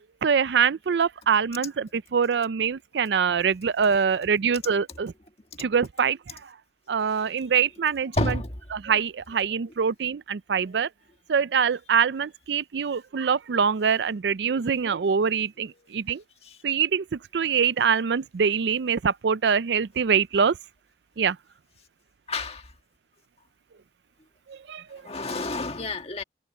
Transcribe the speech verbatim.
So a handful of almonds before uh, meals can uh, regl- uh, reduce uh, uh, sugar spikes. Uh, in weight management, uh, high high in protein and fiber. So it al- almonds keep you full of longer and reducing uh, overeating eating. So eating six to eight almonds daily may support a healthy weight loss. Yeah. Yeah, like